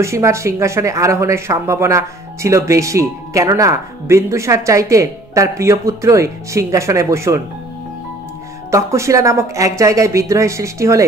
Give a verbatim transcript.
হিরোশিমার সিংহাসনে আরোহণের সম্ভাবনা ছিল বেশি, কেননা বিন্দুসার চাইতেন তার প্রিয় পুত্রই সিংহাসনে বসুন। তক্ষশিলা নামক এক জায়গায় বিদ্রোহের সৃষ্টি হলে